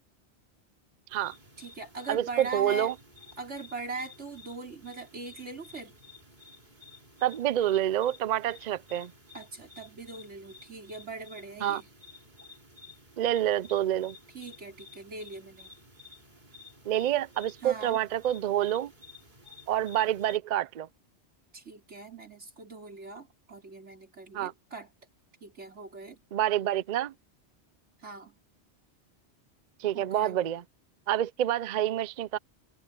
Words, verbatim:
हाँ। ठीक है, अगर अब इसको बड़ा धो है, लो। अगर बड़ा है तो दो मतलब एक ले लूं फिर? तब भी दो ले लो, टमाटर अच्छे लगते हैं। अच्छा, तब भी दो ले लूं, ठीक है, बड़े बड़े हैं ये? हाँ, ले ले लो, दो ले लो। ठीक है ठीक है, ले लिया मैंने। ले लिया। अब इसको हाँ। टमाटर को धो लो और बारीक बारीक काट लो। ठीक है, मैंने इसको धो लिया और ये मैंने कर लिए हाँ, कट। ठीक है, हो गए। बारीक बारीक ना। हाँ, ठीक हो है, बहुत गए। बढ़िया। अब इसके बाद हरी मिर्च निकाल।